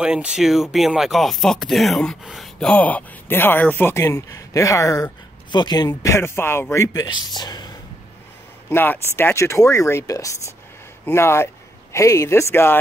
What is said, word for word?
into being like, oh, fuck them. Oh, they hire fucking, they hire fucking pedophile rapists. Not statutory rapists. Not, hey, this guy